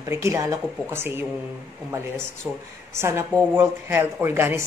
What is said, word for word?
Pre, kilala ko po kasi yung umalis. So, sana po World Health Organization